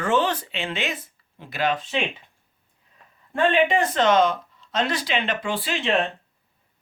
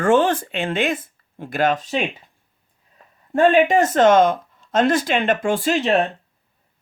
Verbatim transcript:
rows in this graph sheet. Now let us uh, understand the procedure